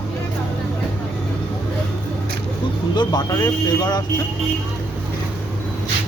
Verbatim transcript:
খুব সুন্দর বাটারের ফ্লেভার আসছে।